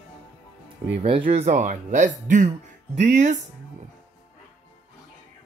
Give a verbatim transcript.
The adventure is on. Let's do this.